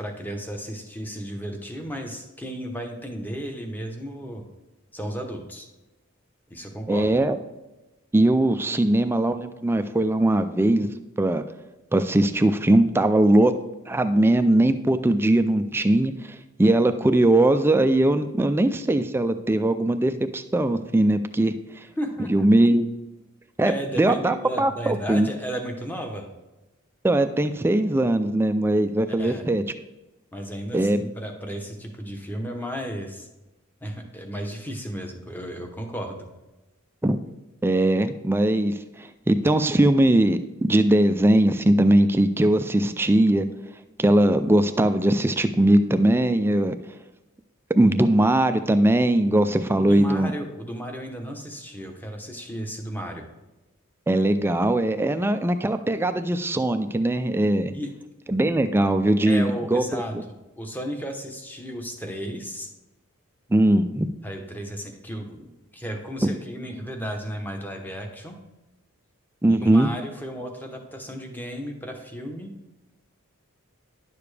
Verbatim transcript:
para a criança assistir e se divertir, mas quem vai entender ele mesmo são os adultos. Isso eu concordo. É, e o cinema lá, eu lembro que nós foi lá uma vez para assistir o filme, tava lotado mesmo, nem pro outro dia não tinha. E ela curiosa, e eu, eu nem sei se ela teve alguma decepção, assim, né? Porque o filme. É, é deu, dá pra passar da, da o filme. Idade, ela é muito nova? Então, ela tem seis anos, né? Mas vai fazer é, sete. Mas ainda é, assim, pra, pra esse tipo de filme é mais. É mais difícil mesmo, eu, eu concordo. É, mas. Então, os filmes de desenho, assim, também, que, que eu assistia, que ela gostava de assistir comigo também, eu, do Mário também, igual você falou aí. Do Mário, do... O do Mário eu ainda não assisti, eu quero assistir esse do Mário. É legal, é, é na, naquela pegada de Sonic, né? É, e, é bem legal, viu? De, é, o, exato. O Sonic eu assisti os três. Hum. Aí o três assim, que, que é como se que é verdade, né? Mais live action. Uhum. O Mario foi uma outra adaptação de game para filme.